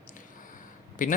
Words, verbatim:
പിന്നെ